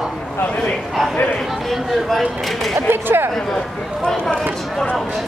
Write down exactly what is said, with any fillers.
A picture.